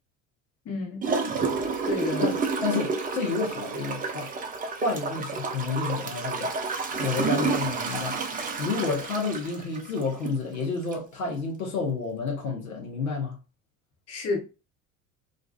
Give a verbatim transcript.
嗯，这个但但是这有个好的一个它换阳的时候可能就是啥呢？有的干净明白？如果它都已经可以自我控制了，也就是说它已经不受我们的控制了，你明白吗？是。